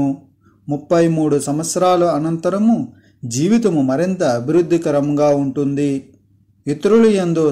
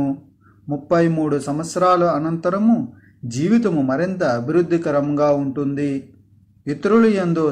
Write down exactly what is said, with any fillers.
ముప్పై మూడు సంవత్సరాల అనంతరము జీవితము మరింత అభివృద్ధికరంగా ఉంటుంది. ఇతరుల యందు